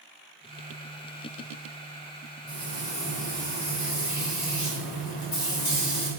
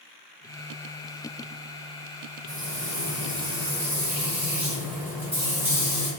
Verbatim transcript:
(no speech)